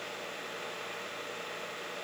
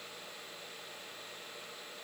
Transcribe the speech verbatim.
(no speech)